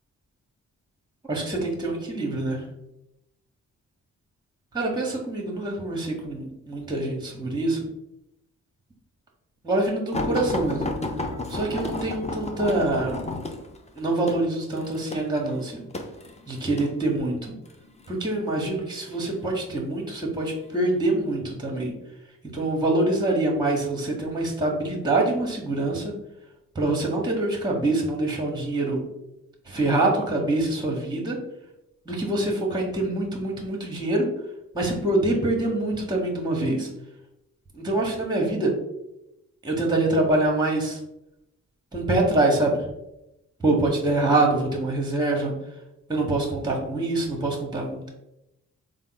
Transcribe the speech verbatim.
Acho que você tem que ter um equilíbrio, né? Cara, pensa comigo, nunca conversei com muita gente sobre isso. Agora vindo do coração mesmo. Só que eu não tenho tanta. Não valorizo tanto assim a ganância de querer ter muito. Porque eu imagino que se você pode ter muito, você pode perder muito também. Então eu valorizaria mais você ter uma estabilidade e uma segurança para você não ter dor de cabeça, não deixar o dinheiro ferrar a tua cabeça e sua vida, do que você focar em ter muito, muito, muito dinheiro, mas você poder perder muito também de uma vez. Então eu acho que na minha vida eu tentaria trabalhar mais com o pé atrás, sabe? Pô, pode dar errado, vou ter uma reserva, eu não posso contar com isso, não posso contar com